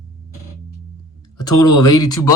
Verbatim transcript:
A total of eighty-two bucks.